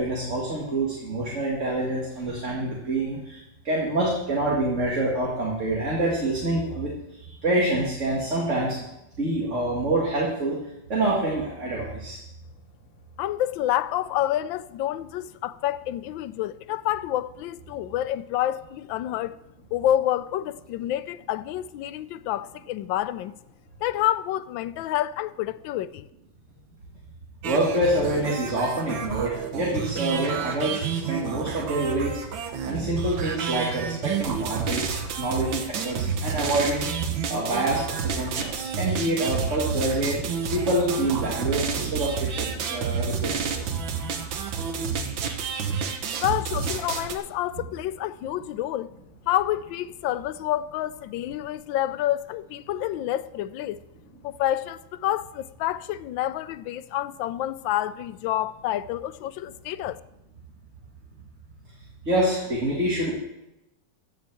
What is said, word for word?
Awareness also includes emotional intelligence, understanding the being can must cannot be measured or compared, and that's listening with patience can sometimes be uh, more helpful than offering advice. And this lack of awareness don't just affect individuals, it affects workplace too, where employees feel unheard, overworked, or discriminated against, leading to toxic environments that harm both mental health and productivity. Workplace awareness is often ignored, yet it's uh, where adults spend most of their lives, and simple things like respecting boundaries, acknowledging efforts, and avoiding uh, biased assumptions can create a culture where people feel valued instead of respected. Well, social awareness also plays a huge role. How we treat service workers, daily wage laborers, and people in less privileged professions because respect should never be based on someone's salary, job, title, or social status. Yes, dignity should